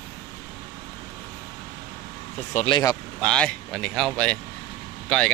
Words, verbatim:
สดๆเลยครับไปวันนี้เข้าไปก้อย